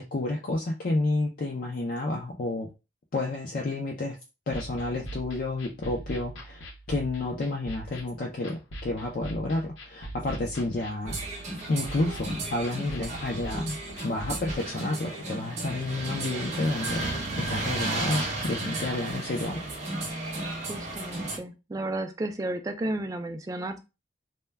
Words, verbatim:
descubres cosas que ni te imaginabas o puedes vencer límites personales tuyos y propios que no te imaginaste nunca que, que vas a poder lograrlo. Aparte, si ya incluso hablas inglés allá, vas a perfeccionarlo, porque vas a estar en un ambiente donde estás rodeado de gente que habla ese idioma. Justamente. La verdad es que sí, ahorita que me la mencionas,